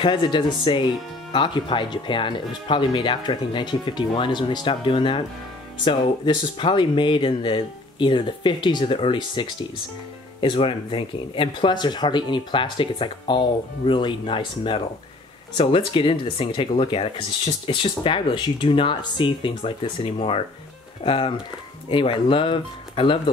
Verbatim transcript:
because it doesn't say occupied Japan, it was probably made after, I think nineteen fifty-one is when they stopped doing that. So this was probably made in the either the fifties or the early sixties is what I'm thinking. And plus there's hardly any plastic, it's like all really nice metal. So let's get into this thing and take a look at it, because it's just it's just fabulous. You do not see things like this anymore. Um, anyway, I love I love the